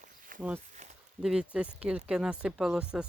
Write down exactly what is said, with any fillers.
Ось, дивіться, скільки насипалося